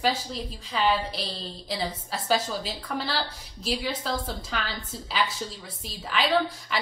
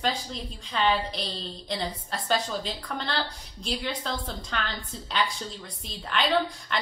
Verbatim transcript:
especially if you have a, in a, a special event coming up, give yourself some time to actually receive the item. I